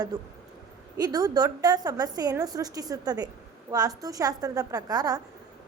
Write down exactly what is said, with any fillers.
ಇದು ದೊಡ್ಡ ಸಮಸ್ಯೆಯನ್ನು ಸೃಷ್ಟಿಸುತ್ತದೆ. ವಾಸ್ತುಶಾಸ್ತ್ರದ ಪ್ರಕಾರ